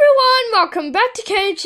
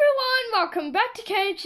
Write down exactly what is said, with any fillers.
everyone, welcome back to K G